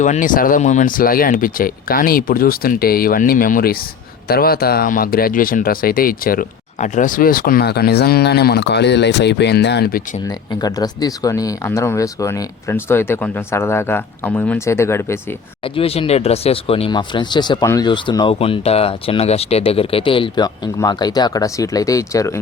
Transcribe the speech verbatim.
ఇవన్నీ సరదా మూమెంట్స్ లాగే అనిపించాయి, కానీ ఇప్పుడు చూస్తుంటే ఇవన్నీ మెమరీస్. తర్వాత మా గ్రాడ్యుయేషన్ డ్రెస్ అయితే ఇచ్చారు. ఆ డ్రెస్ వేసుకున్నాక నిజంగానే మన కాలేజీ లైఫ్ అయిపోయిందా అనిపించింది. ఇంకా డ్రెస్ తీసుకొని అందరం వేసుకొని ఫ్రెండ్స్తో అయితే కొంచెం సరదాగా ఆ మూమెంట్స్ అయితే గడిపేసి గ్రాడ్యుయేషన్ డే డ్రెస్ వేసుకొని మా ఫ్రెండ్స్ చేసే పనులు చూస్తూ నవ్వుకుంటా చిన్నగా స్టేజ్ దగ్గరికి అయితే వెళ్ళిపోయాం. ఇంక మాకైతే అక్కడ సీట్లు అయితే ఇచ్చారు.